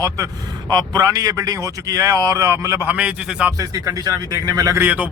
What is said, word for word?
बहुत पुरानी ये बिल्डिंग हो चुकी है और मतलब हमें जिस हिसाब से इसकी कंडीशन अभी देखने में लग रही है तो